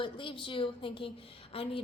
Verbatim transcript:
It leaves you thinking, I need